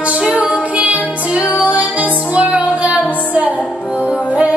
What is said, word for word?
you can do in this world that'll separate.